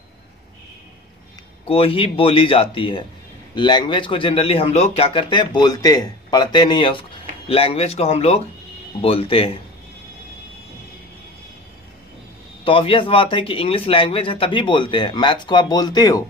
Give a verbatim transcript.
को ही बोली जाती है। लैंग्वेज को जनरली हम लोग क्या करते हैं, बोलते हैं, पढ़ते नहीं है उसको। लैंग्वेज को हम लोग बोलते हैं। तो ऑब्वियस बात है कि इंग्लिश लैंग्वेज है तभी बोलते हैं। मैथ्स को आप बोलते हो,